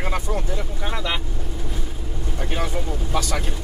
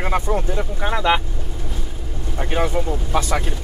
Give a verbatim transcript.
Na fronteira com o Canadá. Aqui nós vamos passar aqui